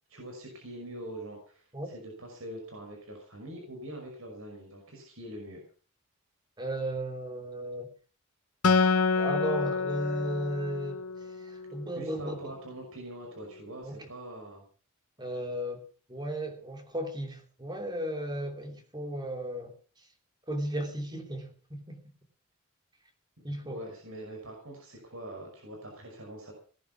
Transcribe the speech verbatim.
Tu vois, ce qui est mieux aux gens, Ouais. c'est de passer le temps avec leur famille ou bien avec leurs amis. Donc, qu'est-ce qui est le mieux? Euh, alors, euh, bah, Juste bah, par bah, rapport bah. à ton opinion à toi, tu vois, c'est Ok. pas... Euh, ouais, bon, je crois qu'il f- ouais, euh, bah, il faut, euh, faut diversifier. Il faut. Ouais, c'est- mais, mais par contre, c'est quoi, tu vois, ta préférence à